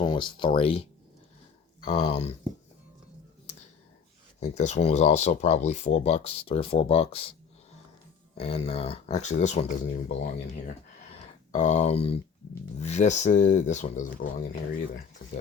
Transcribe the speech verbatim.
one was three. Um, I think this one was also probably four bucks, three or four bucks. And uh, actually, this one doesn't even belong in here. Um, this is this one doesn't belong in here either.